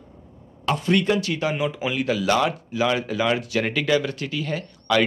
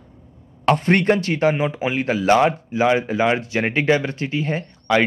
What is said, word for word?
African cheetah not only the large large genetic diversity है,